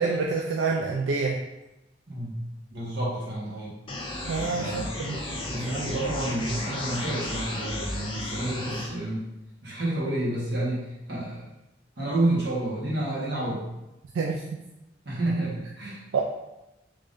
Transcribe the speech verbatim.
مركز كاس العالم للانديه. بالظبط فعلا هي. آه. الزمالك يعتبر من احسن فرق في مصر دلوقتي، يعني السنه دي بص يعني مش حاجه قويه بس يعني ه- هنعود ان شاء الله، دينا دينا عود.